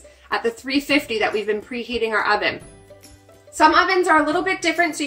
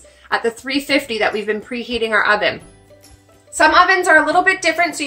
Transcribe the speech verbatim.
at the three fifty that we've been preheating our oven. Some ovens are a little bit different, so